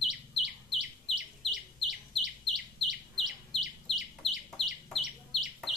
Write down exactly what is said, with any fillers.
(no speech)